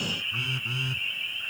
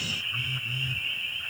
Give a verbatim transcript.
(no speech)